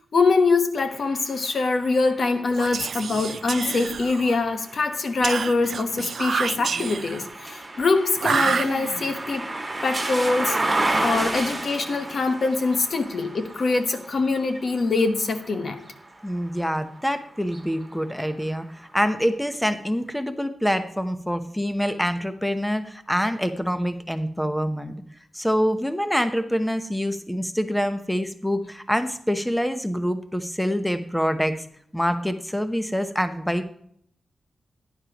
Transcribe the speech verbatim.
Women use platforms to share real-time alerts about unsafe areas, taxi drivers, or suspicious activities. Groups can organize safety patrols or educational campaigns instantly. It creates a community-led safety net. Mm, Yeah, that will be good idea. And it is an incredible platform for female entrepreneur and economic empowerment. So women entrepreneurs use Instagram, Facebook and specialized group to sell their products, market services and buy